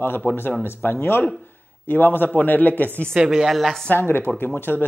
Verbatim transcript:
Vamos a ponérselo en español y vamos a ponerle que sí se vea la sangre, porque muchas veces